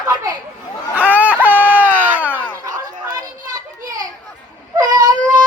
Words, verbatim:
করবে।